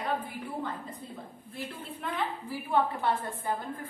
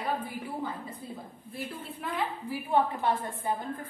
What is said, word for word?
We to minus we one. We to कितना है, we to आपके पास है सेवन फिफ्टी